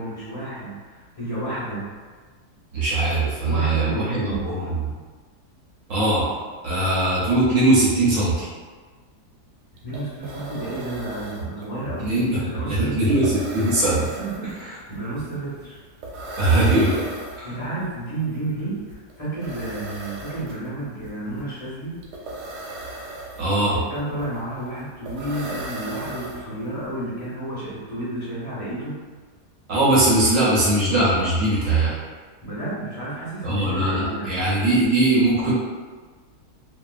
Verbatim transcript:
مش واحد، هي واحدة. مش عارف انا واحد مجهول. اه آه، طوله اتنين وستين سم. اتنين وستين سم ده ايه ده؟ صغير أوي. اتنين ده نص متر. اتنين وستين سم. ده نص متر. ايوه. انت عارف دي دي دي فاكر فاكر برنامج منى الشاذلي؟ اه كان طالع معاها واحد طويل أوي وواحدة قصيرة أوي، اللي كان هو شايف الطويل ده شايلها على إيده. اه بس بس لا بس مش ده، مش دي بتاعي. بجد مش عارف، حاسس إن اه لا لا، يعني دي دي ممكن